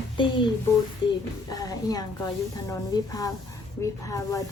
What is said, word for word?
ตีบูติอ่าอย่างก็อยู่ถนนวิภาวิภาว